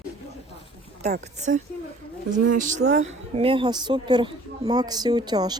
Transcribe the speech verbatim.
Так, це знайшла мега-супер максі утяжку.